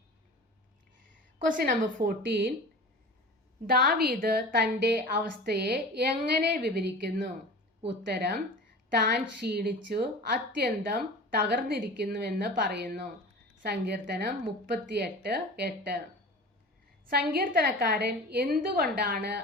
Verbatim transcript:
Question number fourteen. ദാവീദ് തൻ്റെ അവസ്ഥയെ എങ്ങനെ വിവരിക്കുന്നു? ഉത്തരം: താൻ ക്ഷീണിച്ചു അത്യന്തം തകർന്നിരിക്കുന്നുവെന്ന് പറയുന്നു. സങ്കീർത്തനം മുപ്പത്തിയെട്ട് എട്ട്. സങ്കീർത്തനക്കാരൻ എന്തുകൊണ്ടാണ്